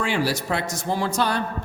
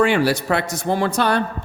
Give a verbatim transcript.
Let's practice one more time.